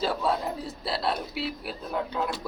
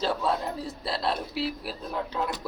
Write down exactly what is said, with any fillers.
జమానాన్ని ఇస్తే నాకు పీపు కిందలు అట్లా